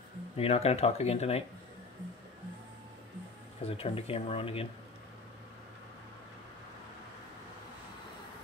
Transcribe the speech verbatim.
You're not going to talk again tonight? Because I turned the camera on again.